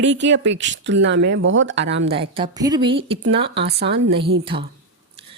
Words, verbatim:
लकड़ी की अपेक्षा तुलना में बहुत आरामदायक था, फिर भी इतना आसान नहीं था।